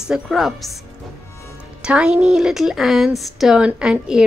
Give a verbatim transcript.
the crops. Tiny little ants turn an